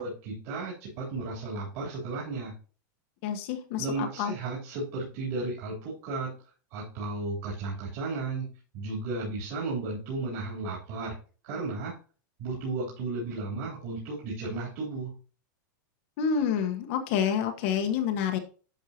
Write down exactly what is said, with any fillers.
membuat kita cepat merasa lapar setelahnya. Ya sih, masuk Lemak akal. sehat seperti dari alpukat atau kacang-kacangan juga bisa membantu menahan lapar karena butuh waktu lebih lama untuk dicerna tubuh. Hmm, oke oke, ini menarik.